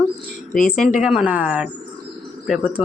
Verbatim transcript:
రీసెంట్గా మన ప్రభుత్వం